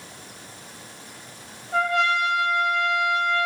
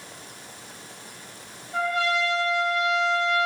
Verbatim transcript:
(no speech)